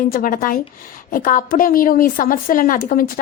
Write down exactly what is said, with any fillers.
పడతాయి. ఇక అప్పుడే మీరు మీ సమస్యలను అధిగమించడానికి